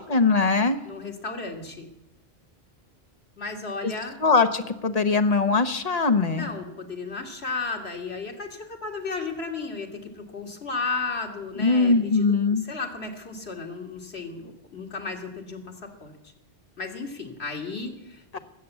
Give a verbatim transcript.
né? num restaurante. Mas Que olha, sorte que poderia não achar, né? não, poderia não achar, daí aí aca tinha acabado a viagem pra mim, eu ia ter que ir para o consulado, né, pedindo sei Uhum. lá como é que funciona, não não sei, nunca mais eu perdi um passaporte. Mas enfim, aí